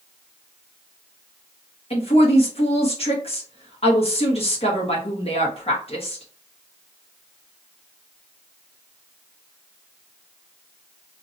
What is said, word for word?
And for these fools' tricks, I will soon discover by whom they are practiced.